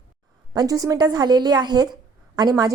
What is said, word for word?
पंचवीस मिनटं झालेली आहेत आणि माझी